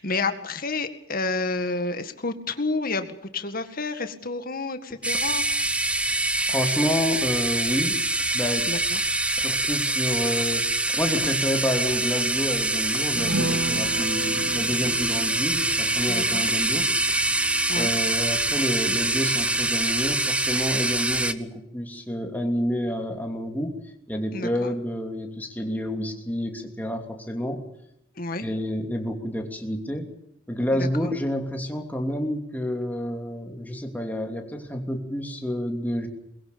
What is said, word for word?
Mais après, euh, est-ce qu'autour, il y a beaucoup de choses à faire, restaurants, et cetera. Franchement, euh, oui. Bah, D'accord. surtout sur. euh, Moi, j'ai préféré par exemple Glasgow à Édimbourg. Glasgow, c'est la, plus- la deuxième plus grande ville. La première étant Édimbourg. Ouais. Euh, après, les, les deux sont très animés. Forcément, Édimbourg est beaucoup plus euh, animé à, à mon goût. Il y a des D'accord. pubs, euh, il y a tout ce qui est lié au whisky, et cetera. Forcément, Ouais. et, et beaucoup d'activités. Glasgow, D'accord. j'ai l'impression quand même que, euh, je sais pas, il y a, il y a peut-être un peu plus euh, de